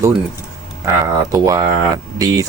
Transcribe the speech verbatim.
รุ่นตัว ดี